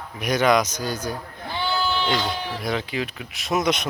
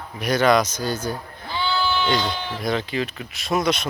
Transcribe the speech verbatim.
ভেড়া আছে, এই যে এই যে ভেড়ার কিউট কিউট সুন্দর সুন্দর